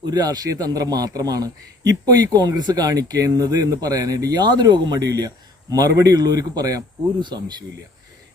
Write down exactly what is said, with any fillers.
ഒരു രാഷ്ട്രീയ തന്ത്രം മാത്രമാണ് ഇപ്പോൾ ഈ കോൺഗ്രസ് കാണിക്കുന്നത് എന്ന് പറയാനായിട്ട് യാതൊരു രോഗം മടിയില്ല. മറുപടി ഉള്ളവർക്ക് പറയാം, ഒരു സംശയമില്ല.